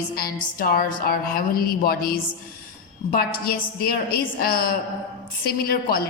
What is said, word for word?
and stars are heavenly bodies, but yes, there is a similar quality